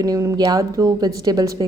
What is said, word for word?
ನೀವು ನಿಮ್ಗೆ ಯಾವುದು ವೆಜಿಟೇಬಲ್ಸ್ ಬೇಕು